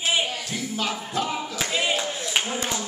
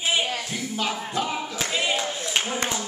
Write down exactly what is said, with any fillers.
Yes. He's my doctor. Yes. When I'm